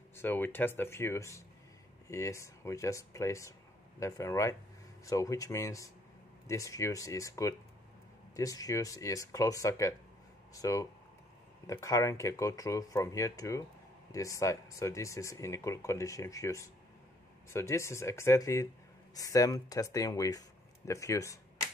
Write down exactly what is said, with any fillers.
So we test the fuse is we just place left and right, so which means this fuse is good. This fuse is closed circuit, so the current can go through from here to this side. So this is in a good condition fuse. So this is exactly same testing with the fuse.